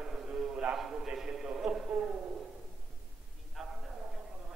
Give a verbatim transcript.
হুজুর আপনি দেশে তো